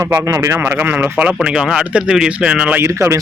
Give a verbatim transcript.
பார்க்கணும் அப்படின்னா மறக்காம நம்மளை ஃபாலோ பண்ணிக்கோங்க. அடுத்தடுத்த வீடியோஸில் என்னெல்லாம் இருக்குது அப்படின்னு